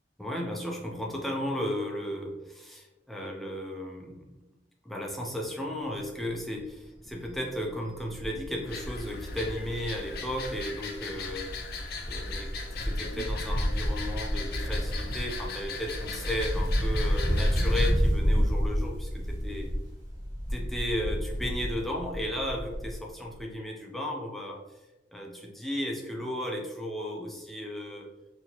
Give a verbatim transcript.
Ouais, bien sûr, je comprends totalement le le, heu, le, mmh, bah, la sensation. Est-ce que c'est c'est peut-être, heu, comme comme tu l'as dit, quelque chose qui t'animait à l'époque et donc heu et qui t tu étais peut-être dans un environnement de de créativité, enfin, tu avais peut-être une sève un peu, heu, naturelle qui venait au jour le jour puisque tu étais tu étais, heu, tu baignais dedans et là, vu que tu es sorti entre guillemets «du bain», bon, bah, heu, tu te dis: «Est-ce que l'eau, elle est toujours, heu, aussi, heu»